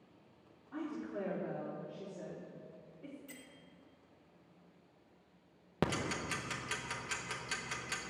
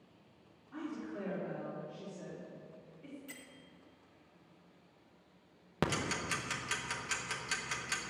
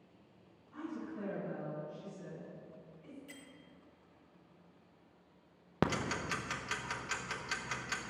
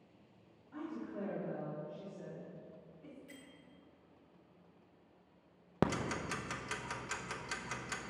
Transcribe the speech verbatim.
I declare, Belle, she said.